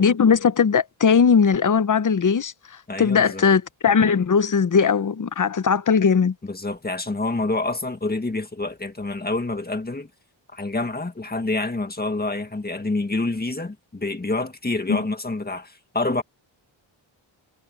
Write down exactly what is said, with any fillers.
جيش ولسه بتبدأ تاني من الأول بعد الجيش، ايوه تبدأ بالظبط. ت- تعمل البروسيس دي أو هتتعطل جامد. بالظبط يعني عشان هو الموضوع اصلا اوريدي بياخد وقت. انت من اول ما بتقدم على الجامعه لحد يعني ما ان شاء الله اي حد يقدم يجيله الفيزا، بي- بيقعد كتير، بيقعد مثلا بتاع اربع